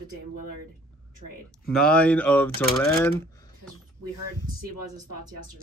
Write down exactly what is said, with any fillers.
the Dame Lillard trade. Nine of Duran. Because we heard Steve Weiss's thoughts yesterday.